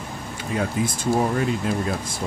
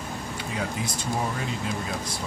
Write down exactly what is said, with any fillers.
We got these two already, then we got the